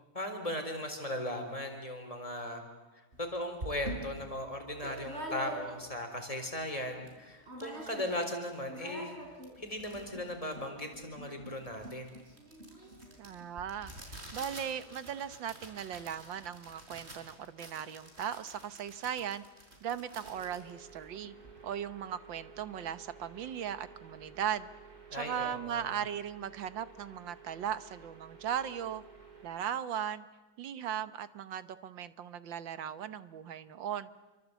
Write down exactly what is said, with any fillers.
Paano ba natin mas malalaman yung mga totoong kuwento ng mga ordinaryong tao sa kasaysayan kung kadalasan naman, eh, hindi naman sila nababanggit sa mga libro natin? Ah, bale, madalas nating nalalaman ang mga kwento ng ordinaryong tao sa kasaysayan gamit ang oral history o yung mga kwento mula sa pamilya at komunidad. Ay, Tsaka oo. maaari ring maghanap ng mga tala sa lumang dyaryo, larawan, liham at mga dokumentong naglalarawan ng buhay noon.